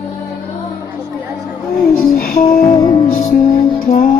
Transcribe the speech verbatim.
There's a house